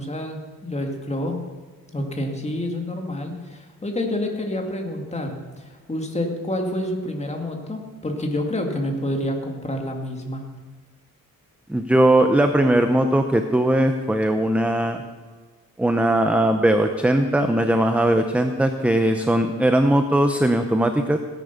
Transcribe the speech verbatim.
sea, lo del globo. Ok, sí, eso es normal. Oiga, yo le quería preguntar, ¿usted cuál fue su primera moto? Porque yo creo que me podría comprar la misma. Yo la primer moto que tuve fue una, una B ochenta, una Yamaha B ochenta, que son, eran motos semiautomáticas